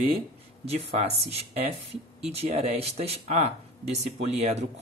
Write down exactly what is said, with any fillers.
V de faces F e de arestas A desse poliedro